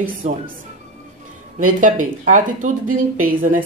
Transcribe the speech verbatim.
Letra B. A atitude de limpeza